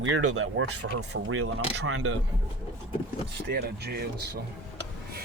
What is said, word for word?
weirdo that works for her for real, and I'm trying to stay out of jail, so